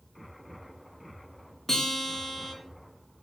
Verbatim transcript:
(no speech)